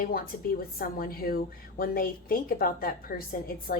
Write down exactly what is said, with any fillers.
They want to be with someone who, when they think about that person, it's like